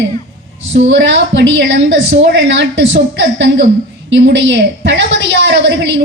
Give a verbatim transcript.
சோரா படியளந்த சோழ நாட்டு சொக்க தங்கம் எம்முடைய தளபதியார் அவர்களின்